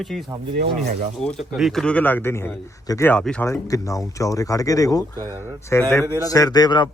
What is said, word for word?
ਚੀਜ਼ ਸਮਝਦੇ ਉਹ ਨਹੀਂ ਹੈਗਾ ਵੀ ਇੱਕ ਦੂਜੇ ਕੇ ਲੱਗਦੇ ਨਹੀਂ ਹੈਗੇ ਕਿਉਂਕਿ ਆਪ ਹੀ ਸਾਲੇ ਕਿੰਨਾ ਉੱਚਾ ਉਰੇ ਖੜ ਕੇ ਦੇਖੋ ਸਿਰ ਦੇ ਸਿਰ ਦੇ ਬਰਾਬਰ